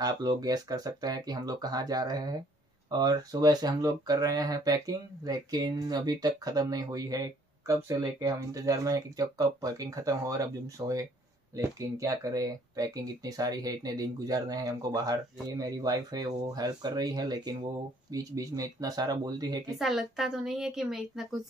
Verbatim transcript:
आप लोग गेस कर सकते हैं कि हम लोग कहाँ जा रहे हैं। और सुबह से हम लोग कर रहे हैं पैकिंग, लेकिन अभी तक ख़त्म नहीं हुई है। कब से लेके हम इंतज़ार में हैं कि जब कब पैकिंग ख़त्म हो और अब हम सोए, लेकिन क्या करें, पैकिंग इतनी सारी है, इतने दिन गुजारने हैं हमको बाहर। ये मेरी वाइफ है, वो हेल्प कर रही है, लेकिन वो बीच बीच में इतना सारा बोलती है कि ऐसा लगता तो नहीं है कि मैं इतना कुछ